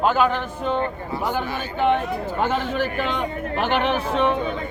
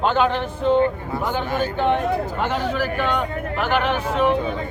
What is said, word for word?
বাঘ আঠারোশো বাঘ আঠারোশো একটা বাঘ আঠারোশো একটা বাঘ আঠারোশো